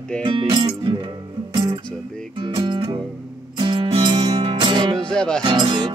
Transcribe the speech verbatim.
damn big new world. It's a big new world. Same as ever has it.